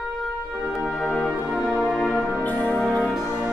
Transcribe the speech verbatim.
(no speech)